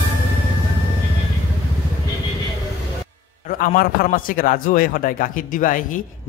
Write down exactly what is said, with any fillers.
আৰু আমাৰ ফাৰ্মাচিক ৰাজু এই সদায় গাখীৰ দিবা আহি